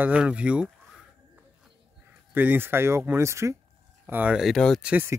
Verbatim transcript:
সাধারণ view Pelling sky walk monastery. আর এটা হচ্ছে